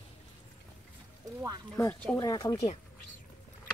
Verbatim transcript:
một u ra không chịu